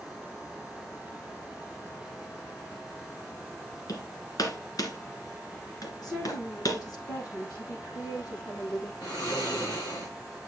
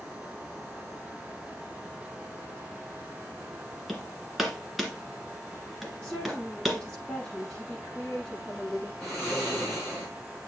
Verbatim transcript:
Certainly it is better to be creative than a living.